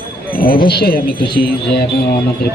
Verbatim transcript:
অবশ্যই আমি খুশি যে আমাদের